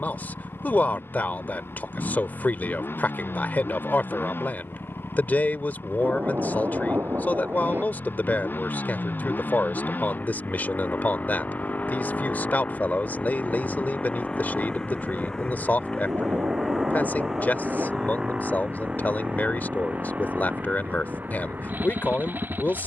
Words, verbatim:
Mouse, who art thou that talkest so freely of cracking the head of Arthur a Bland? The day was warm and sultry, so that while most of the band were scattered through the forest upon this mission and upon that, these few stout fellows lay lazily beneath the shade of the tree in the soft afternoon, passing jests among themselves and telling merry stories with laughter and mirth. And we call him Will